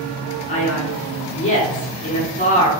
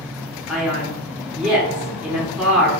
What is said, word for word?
Ayon. Yes, in a far